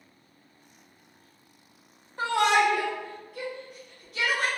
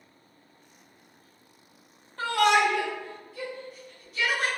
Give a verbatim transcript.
(no speech)